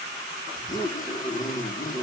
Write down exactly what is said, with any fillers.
(no speech)